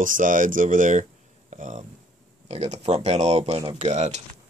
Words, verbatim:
both sides over there. Um, I got the front panel open. I've got